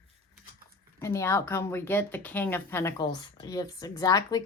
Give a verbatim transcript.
And the outcome, we get the King of Pentacles. It's exactly